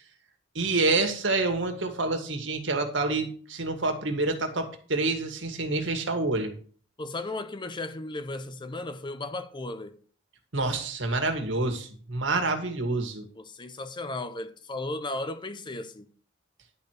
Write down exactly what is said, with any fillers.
E essa é uma que eu falo assim, gente, ela tá ali, se não for a primeira, tá top três assim, sem nem fechar o olho. Pô, sabe uma que meu chefe me levou essa semana? Foi o Barbacoa, velho. Nossa, é maravilhoso, maravilhoso. Pô, sensacional, velho. Tu falou na hora, eu pensei assim.